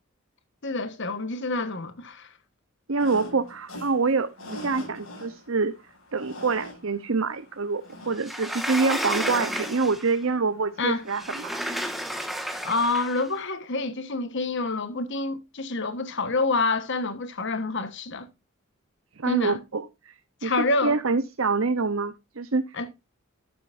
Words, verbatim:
是的，是的，我们就是那种了。腌萝卜啊，我有，我现在想就是等过两天去买一个萝卜，或者是就是腌黄瓜吃，因为我觉得腌萝卜切起来很麻烦。啊，萝卜还可以，就是你可以用萝卜丁，就是萝卜炒肉啊，酸萝卜炒肉很好吃的，酸真的。萝卜，你是切炒肉，很小那种吗？就是